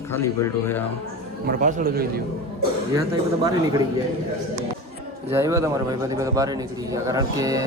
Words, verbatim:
ખાલી પડ્યો છે આમ મારા પાછળ જોઈ લ્યો એ હતા એ બધા બહાર નીકળી ગયા જે આવ્યા હતા મારા ભાઈ બધા બહાર નીકળી ગયા કારણ કે